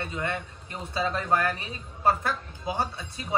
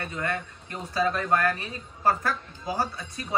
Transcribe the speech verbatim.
जो है ये उस तरह का भी बाया नहीं है, परफेक्ट बहुत अच्छी